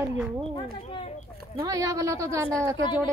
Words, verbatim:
ना या वाला तो जाल के जोड़े